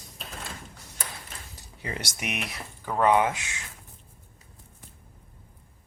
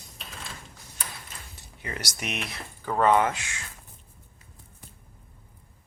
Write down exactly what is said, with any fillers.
Here is the garage.